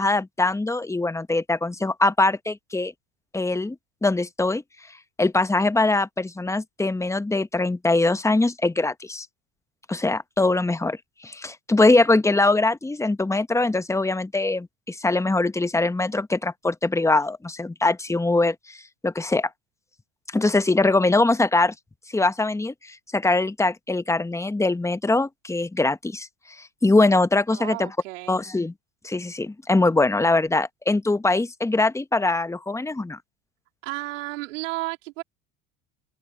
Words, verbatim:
adaptando y bueno, te, te aconsejo, aparte que él, donde estoy, el pasaje para personas de menos de treinta y dos años es gratis, o sea, todo lo mejor. Tú puedes ir a cualquier lado gratis en tu metro, entonces obviamente sale mejor utilizar el metro que transporte privado, no sé, un taxi, un Uber, lo que sea. Entonces sí, te recomiendo como sacar, si vas a venir, sacar el, el carnet del metro, que es gratis. Y bueno, otra cosa que te okay. puedo... Sí, sí, sí, sí, es muy bueno, la verdad. ¿En tu país es gratis para los jóvenes o no? Um, no, aquí por